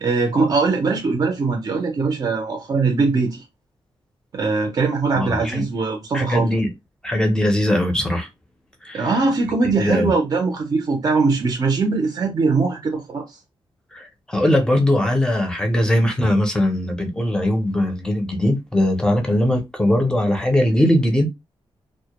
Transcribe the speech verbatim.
آه، كم- اقول لك بلاش مش بلاش جومانجي، اقول لك يا باشا مؤخرا البيت بيتي، آه، كريم محمود عبد اه العزيز ومصطفى الحاجات خاطر. دي الحاجات دي لذيذة قوي بصراحة. اه في كوميديا لذيذة حلوه قوي. ودمه خفيف وبتاع، ومش مش ماشيين بالافيهات بيرموها كده وخلاص. هقول لك برضو على حاجة، زي ما احنا مثلا بنقول عيوب الجيل الجديد، تعالى اكلمك برضو على حاجة الجيل الجديد